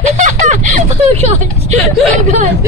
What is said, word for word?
Oh gosh. Oh gosh.